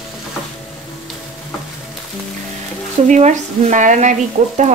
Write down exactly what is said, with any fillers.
So viewers নাড়ানাড়ি করতে হবে।